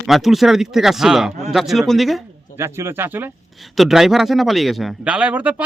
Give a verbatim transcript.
মানে তুলসিরার দিক থেকে আসছিল, যাচ্ছিল কোন দিকে? যাচ্ছিল চাচলে। তো ড্রাইভার আছে না পালিয়ে গেছে? ড্রাইভার তো